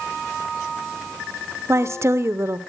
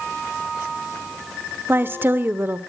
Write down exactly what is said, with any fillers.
Lie still, you little